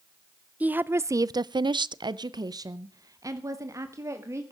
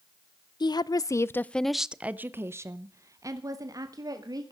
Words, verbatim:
He had received a finished education and was an accurate Greek